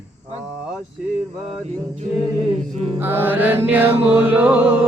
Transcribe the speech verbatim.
ఆశీర్వదించే అరణ్యములో